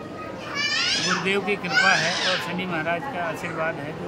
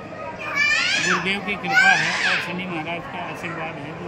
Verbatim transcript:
गुरुदेव की कृपा है और शनि महाराज का आशीर्वाद है।